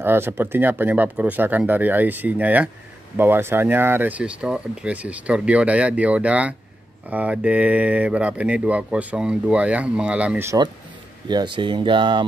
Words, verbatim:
uh, sepertinya penyebab kerusakan dari I C-nya ya. Bahwasanya resistor resistor dioda ya, dioda uh, D berapa ini dua nol dua ya mengalami short ya, sehingga